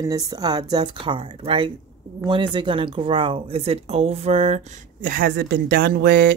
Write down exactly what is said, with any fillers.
in this uh, death card, right? When is it going to grow? Is it over? Has it been done with?